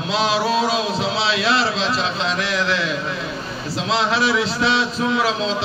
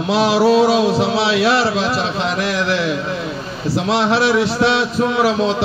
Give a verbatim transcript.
ما رورو زما یار بچا خانه ده زما هر رشتہ څومره